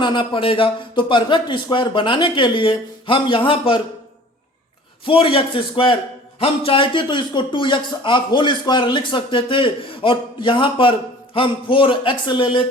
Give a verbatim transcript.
बनाना पड़ेगा। तो perfect square बनाने के लिए हम यहाँ पर फोर एक्स स्क्वायर, हम चाहते तो इसको टू एक्स आप होल स्क्वायर लिख सकते थे और यहाँ पर हम फोर एक्स ले लेते